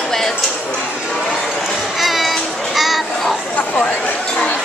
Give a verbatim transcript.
with and um, a fork.